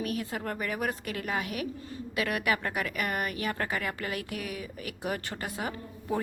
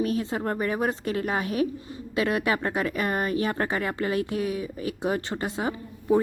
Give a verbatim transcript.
मी हे सर्व वेळेवरच केलेलं आहे. तर त्या प्रकारे या प्रकारे आपल्याला इथे एक छोटासा पोळी